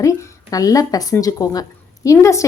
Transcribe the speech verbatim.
மாதிரி நல்லா பிசைஞ்சுக்கோங்க. இந்த